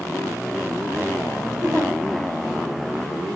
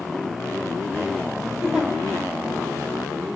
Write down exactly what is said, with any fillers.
(no speech)